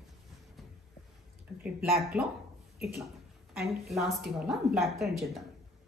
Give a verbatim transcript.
Okay బ్లాక్లో ఇట్లా and last ఇవాళ బ్లాక్తో ఎండ్ చేద్దాం.